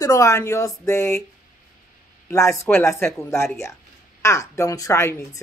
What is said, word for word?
cuatro años de la escuela secundaria. Ah, don't try me.